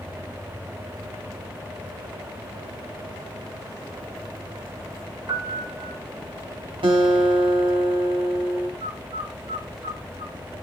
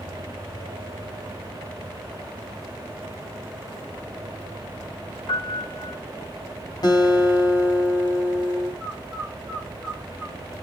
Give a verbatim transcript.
(no speech)